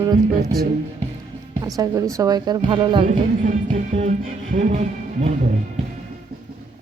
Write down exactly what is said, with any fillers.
অনুরোধ করছি। আশা করি সবাইকার ভালো লাগবে।